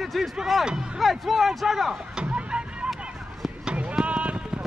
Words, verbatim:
Teams bereit. drei, zwei, eins, Jagger!